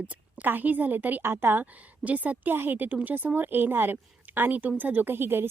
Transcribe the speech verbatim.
काही झाले तरी आता जे सत्य आहे ते तुमच्यासमोर येणार आणि तुमचा जो काही गैर